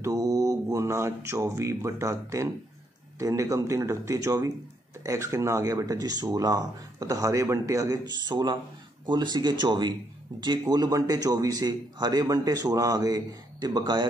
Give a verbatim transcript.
दो गुना चौबी बटा तीन, तीन एकम तीन अठत्ती चौबी, तो एक्स कितना आ गया बेटा जी सोलह, मतलब हरे बंटे आ गए सोलह, कुल सीगे चौबी, जे कुल बंटे चौबी से हरे बंटे सोलह आ गए तो बकाया